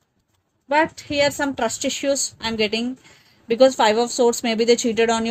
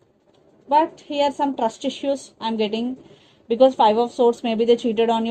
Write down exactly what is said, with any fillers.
But here some trust issues I'm getting, because Five of Swords, maybe they cheated on you.